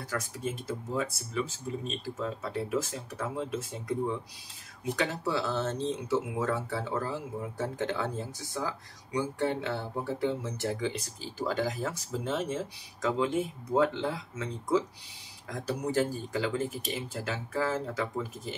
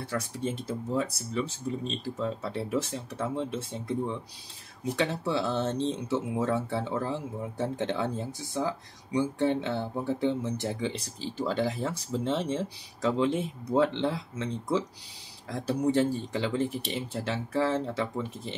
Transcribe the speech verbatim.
Terus seperti yang kita buat sebelum sebelum ni itu pada dos yang pertama, dos yang kedua. Bukan apa uh, ni untuk mengurangkan orang, mengurangkan keadaan yang sesak, mengurangkan uh, apa kata menjaga S O P. Itu adalah yang sebenarnya kau boleh buatlah mengikut uh, temu janji. Kalau boleh K K M cadangkan ataupun K K M